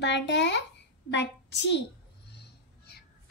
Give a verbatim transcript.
வடை, பச்சி.